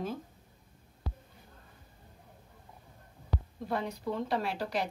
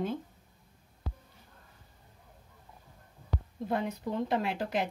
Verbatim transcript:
one spoon tomato ketchup,